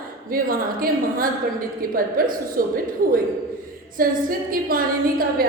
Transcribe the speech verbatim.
वे वहाँ के महान पंडित के पद पर सुशोभित हुए। संस्कृत की पाणिनि का